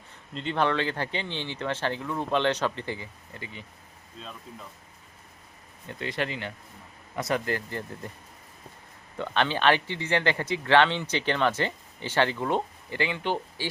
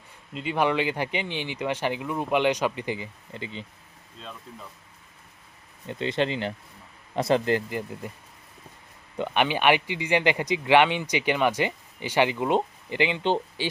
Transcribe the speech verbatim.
যদি ভালো লেগে থাকে নিয়ে নিতে পারে শাড়িগুলো রূপালয় শপটি থেকে। এটা কি আরো তিনটা আছে, এ তো এই শাড়ি না। আচ্ছা দে দে দে দে তো আমি আরেকটি ডিজাইন দেখাচ্ছি গ্রামীণ চেকের মাঝে এই শাড়িগুলো। এটা কিন্তু এই